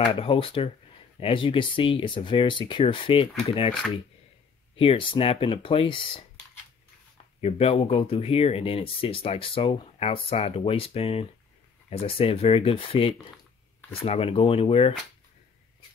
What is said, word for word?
the holster. As you can see, it's a very secure fit. You can actually hear it snap into place. Your belt will go through here, and then it sits like so outside the waistband. As I said, very good fit. It's not going to go anywhere.